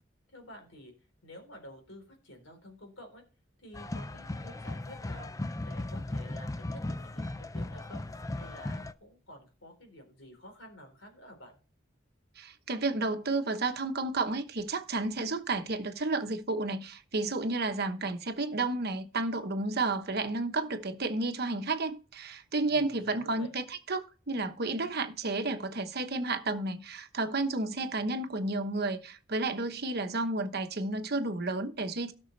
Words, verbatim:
Theo bạn thì nếu mà đầu tư phát triển giao thông công cộng ấy thì có cái những giải pháp nào để có thể là cải thiện được những cái việc này không? Hay là cũng còn có cái điểm gì khó khăn nào khác nữa hả bạn? Cái việc đầu tư vào giao thông công cộng ấy thì chắc chắn sẽ giúp cải thiện được chất lượng dịch vụ này. Ví dụ như là giảm cảnh xe buýt đông này, tăng độ đúng giờ với lại nâng cấp được cái tiện nghi cho hành khách ấy. Tuy nhiên thì Ừm, vẫn có đúng những vậy. cái thách thức như là quỹ đất hạn chế để có thể xây thêm hạ tầng này, thói quen dùng xe cá nhân của nhiều người với lại đôi khi là do nguồn tài chính nó chưa đủ lớn để duy